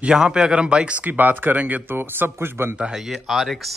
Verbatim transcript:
यहाँ पे अगर हम बाइक्स की बात करेंगे तो सब कुछ बनता है। ये आर एक्स